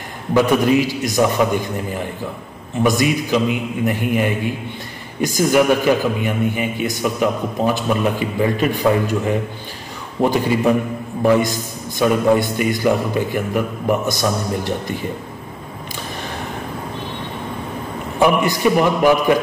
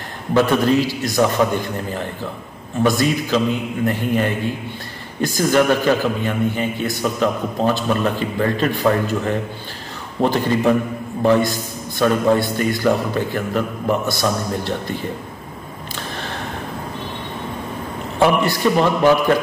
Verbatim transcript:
बतदरीज इजाफा देखने में आएगा, मज़ीद कमी नहीं आएगी। इससे ज़्यादा क्या कमी आनी है कि इस वक्त आपको पाँच मरला की बेल्टेड फाइल जो है वो तकरीबन बाईस साढ़े बाईस तेईस लाख रुपए के अंदर बआसानी मिल जाती है। अब इसके बाद बात करते